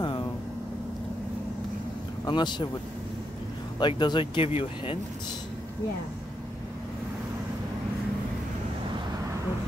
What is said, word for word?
Oh. Unless it would, like, does it give you hints? Yeah.